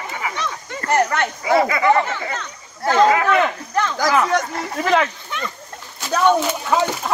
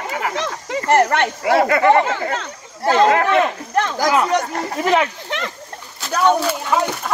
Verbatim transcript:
Hey, right. Oh, oh. Down, down, down. That's seriously. You be like, down.